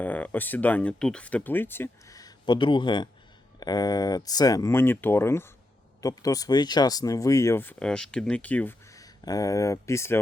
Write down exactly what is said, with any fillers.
осідання тут в теплиці. По-друге, це моніторинг, тобто своєчасний вияв шкідників після